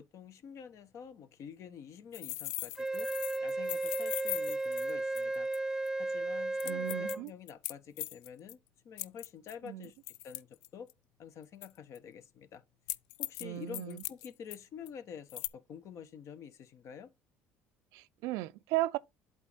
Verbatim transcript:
보통 십 년에서 뭐 길게는 이십 년 이상까지도 야생에서 살 수 있는 종류가 있습니다. 하지만 사람 속의 음. 환경이 나빠지게 되면은 수명이 훨씬 짧아질 음. 수도 있다는 점도 항상 생각하셔야 되겠습니다. 혹시 이런 음. 물고기들의 수명에 대해서 더 궁금하신 점이 있으신가요? 음. 폐어가